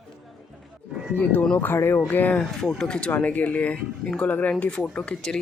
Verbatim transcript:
ये दोनों खड़े हो गए हैं फ़ोटो खिंचवाने के लिए। इनको लग रहा है इनकी फ़ोटो खिंच रही